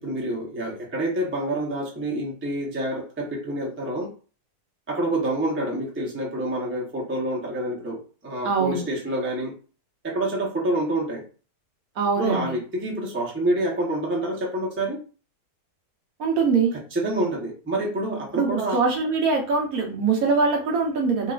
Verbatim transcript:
ఇప్పుడు మీరు ఎ ఎక్కడైతే బంగారం దాచుకుని ఇంటి జాగ్రత్తగా పెట్టుకొని ఎళ్తారో, అక్కడ ఒక దొంగుంటాడు. మీకు తెలిసిన ఇప్పుడు మనకి ఫోటోలో ఉంటారు కదండీ! ఇప్పుడు ఆహ్, పోలీస్ అవును. స్టేషన్‌లో గాని, ఎక్కడో చోట ఫోటోలు ఉంటూ ఉంటాయి. ఇప్పుడు ఆ అవునండి. వ్యక్తికి ఇప్పుడు సోషల్ మీడియా అకౌంట్ ఉంటదంటారా చెప్పండి ఒకసారి? ఉంటుంది. ఖచ్చితంగా ఉంటది. మరి ఇప్పుడు అతను ఇప్పుడు కూడా సోషల్ మీడియా అకౌంట్‌లు ముసలి వాళ్ళకి కూడా ఉంటుంది గదా!